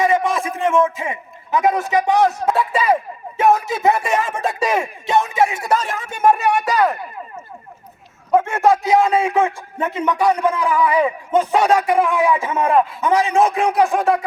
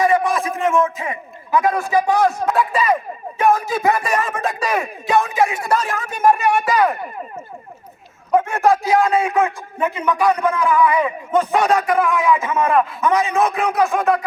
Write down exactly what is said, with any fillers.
मेरे पास इतने वोट हैं, अगर उसके पास भटकते, क्या उनकी फैमिली यहाँ भटकती, क्या उनके रिश्तेदार यहाँ पे मरने आते? अभी तो किया नहीं कुछ, लेकिन मकान बना रहा है, वो सौदा कर रहा है आज हमारा, हमारी नौकरियों का सौदा।